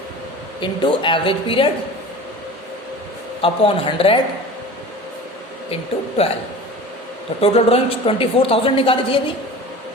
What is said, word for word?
into average period upon one hundred into twelve. तो total drawing twenty four thousand निकाली थी अभी.